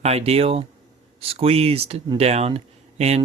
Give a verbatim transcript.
ideal, squeezed down, and